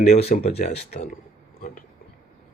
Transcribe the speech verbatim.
నివసింపజేస్తాను.